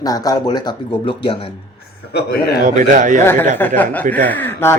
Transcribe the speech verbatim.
nakal boleh tapi goblok jangan. Oh, iya. Oh beda, ya beda, beda, beda. Nakal